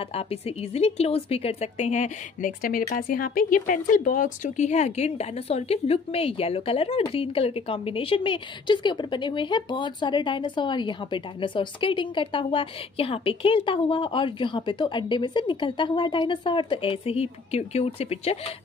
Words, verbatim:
आप इसे easily close भी कर सकते हैं। नेक्स्ट है मेरे पास यहाँ पे ये पेंसिल बॉक्स जो कि है अगेन डायनासोर के लुक में, येलो कलर और ग्रीन कलर के कॉम्बिनेशन में, जिसके ऊपर बने हुए हैं बहुत सारे डायनासोर। यहाँ पे डायनासोर स्केटिंग करता हुआ, यहाँ पे खेलता हुआ और यहाँ पे तो अंडे में से निकलता हुआ डायनासोर। तो ऐसे ही क्यूट सी पिक्चर